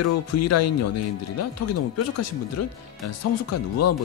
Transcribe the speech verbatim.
V라인 연예인들이나 턱이 너무 뾰족하신 분들은 성숙한 우아한